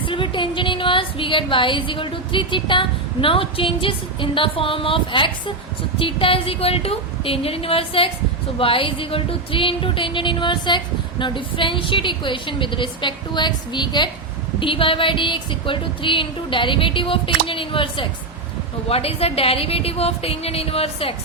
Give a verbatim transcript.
With tangent inverse, we get y is equal to three theta. Now changes in the form of x. So theta is equal to tangent inverse x. So y is equal to three into tangent inverse x. Now differentiate equation with respect to x. We get dy by dx equal to three into derivative of tangent inverse x. Now what is the derivative of tangent inverse x?